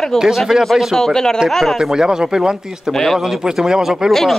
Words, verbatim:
Que se feia baixo, pero te mollabas o pelo antes, te mollabas onde pues te mollabas o pelo para